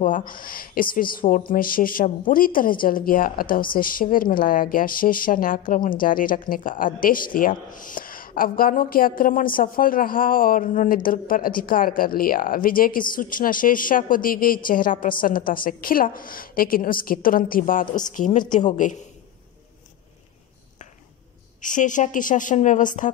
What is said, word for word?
हुआ। इस विस्फोट में शेरशाह बुरी तरह जल गया, अतः उसे शिविर में लाया गया। शेरशाह ने आक्रमण जारी रखने का आदेश दिया। अफगानों के आक्रमण सफल रहा और उन्होंने दुर्ग पर अधिकार कर लिया। विजय की सूचना शेरशाह को दी गई। चेहरा प्रसन्नता से खिला, लेकिन उसके तुरंत ही बाद उसकी मृत्यु हो गई। शेरशाह की शासन व्यवस्था